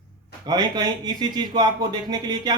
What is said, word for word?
कहीं कहीं इसी चीज को आपको देखने के लिए क्या